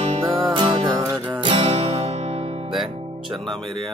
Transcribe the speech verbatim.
Then Channa Mere